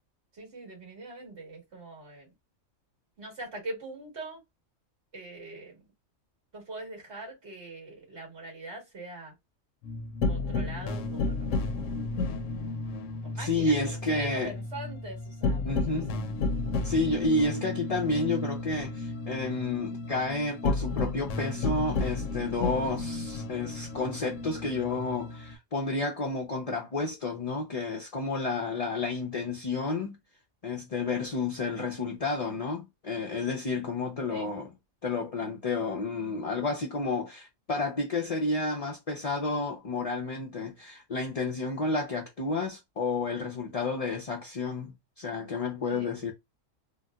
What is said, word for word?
Sí, sí, definitivamente. Es como, eh, no sé hasta qué punto eh, vos podés dejar que la moralidad sea controlado por, por Sí, máquinas, es por seres no que... pensantes, o sea, no sé. Ujú. Sí, yo- y es que aquí también yo creo que em, cae por su propio peso este, dos es, conceptos que yo pondría como contrapuestos, ¿no? Que es como la, la, la intención este, versus el resultado, ¿no? Eh, es decir, ¿cómo te Sí. lo, te lo planteo? Mm, algo así como, ¿para ti qué sería más pesado moralmente? ¿La intención con la que actúas o el resultado de esa acción? O sea, ¿qué me puedes Y decir?